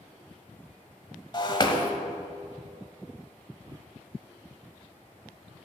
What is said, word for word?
(no speech)